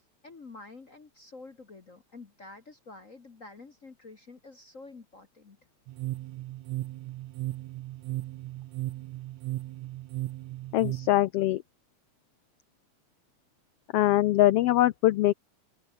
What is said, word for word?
and mind and soul together. And that is why the balanced nutrition is so important. Exactly. And learning about food makes